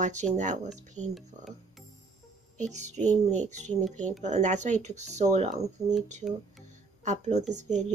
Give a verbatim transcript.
Watching that was painful. Extremely, extremely painful. And that's why it took so long for me to upload this video.